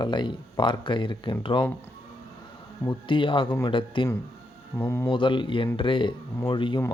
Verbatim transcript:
பாடல்களை பார்க்க இருக்கின்றோம். முத்தியாகும் இடத்தின் மும்முதல் என்றே மொழியும்